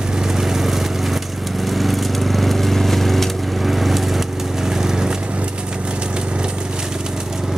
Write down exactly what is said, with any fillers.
(no speech)